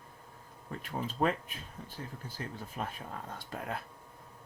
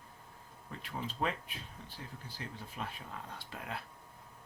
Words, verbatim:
which one's which. Let's see if we can see it with a flashlight. Ah, that's better.